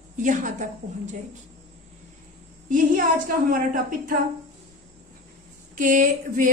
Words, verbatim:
यहां तक पहुंच जाएगी। यही आज का हमारा टॉपिक था कि